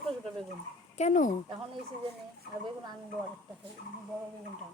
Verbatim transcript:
ছোট ছোট বেগুন কেন এখন এই সিজনে আর বেগুন আনবো আরেকটা বড় বেগুনটা